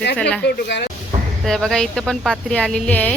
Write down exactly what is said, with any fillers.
चला तर बघा इथं पण पात्री आलेली आहे.